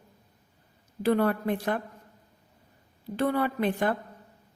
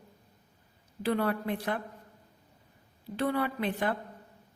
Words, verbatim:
Do not mess up. Do not mess up.